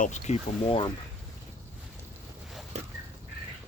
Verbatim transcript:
Helps keep them warm.